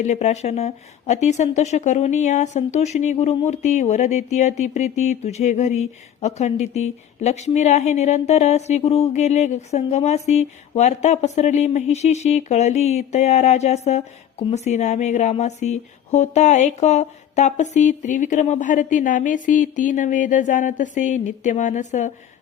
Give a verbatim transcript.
प्राशन अति संतोष करुनिया संतोषिनी गुरुमूर्ती वर देती अति प्रीती तुझे घरी अखंडिती लक्ष्मी राहे निरंतर श्री गुरु गेले संगमासी वार्ता पसरली महिषीशी कळली तया राजास कुमसी नामे ग्रामासी होता एक तापसी त्रिविक्रम भारती नामेसी तीन वेद जाणतसे नित्य मानस